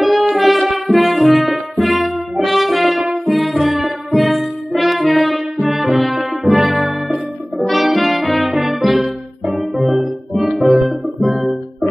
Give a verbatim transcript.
(no speech)